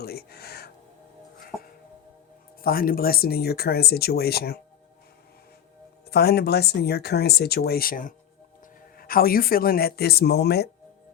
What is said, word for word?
Find the blessing in your current situation. Find the blessing in your current situation. How are you feeling at this moment